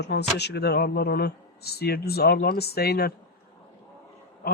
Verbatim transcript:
Hansı yaşa kadar arılar onu istəyir. Düz arıların istəyi ilə